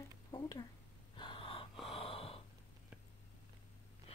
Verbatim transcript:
Hold her.